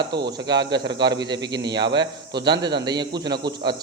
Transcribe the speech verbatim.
तो हो सके आगे सरकार बीजेपी की नहीं आवे तो जाते जाते ये कुछ ना कुछ अच्छा